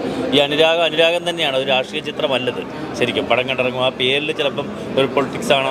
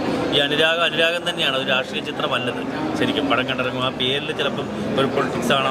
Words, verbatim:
ഈ അനുരാഗം അനുരാഗം തന്നെയാണ്, ഒരു രാഷ്ട്രീയ ചിത്രമല്ലത് ശരിക്കും. പടം കണ്ടിറങ്ങും ആ പേരിൽ ചിലപ്പം ഒരു പൊളിറ്റിക്സ് ആണ്